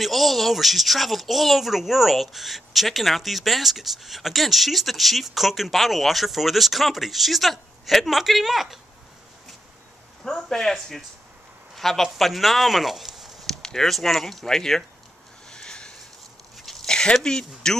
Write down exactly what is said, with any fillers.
all over. She's traveled all over the world checking out these baskets. Again, she's the chief cook and bottle washer for this company. She's the head muckety muck. Her baskets have a phenomenal, here's one of them right here, heavy duty